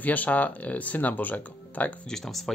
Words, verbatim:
wiesza Syna Bożego, tak? Gdzieś tam w swojej